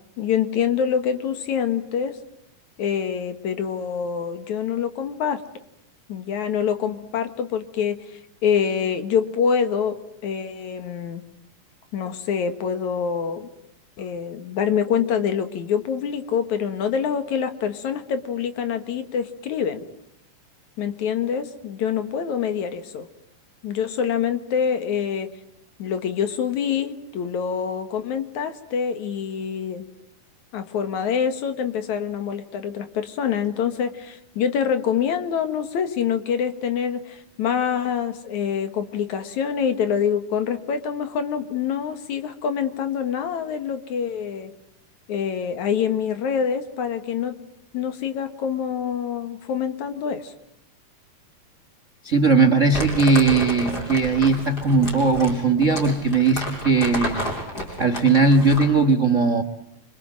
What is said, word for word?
Yo entiendo lo que tú sientes, eh, pero yo no lo comparto. Ya no lo comparto porque eh, yo puedo, em, no sé, puedo eh, darme cuenta de lo que yo publico, pero no de lo que las personas te publican a ti y te escriben. ¿Me entiendes? Yo no puedo mediar eso. Yo solamente eh, lo que yo subí, tú lo comentaste y a forma de eso te empezaron a molestar otras personas. Entonces, yo te recomiendo, no sé, si no quieres tener más eh, complicaciones, y te lo digo con respeto, mejor no, no sigas comentando nada de lo que eh, hay en mis redes para que no, no sigas como fomentando eso. Sí, pero me parece que, que ahí estás como un poco confundida porque me dices que al final yo tengo que como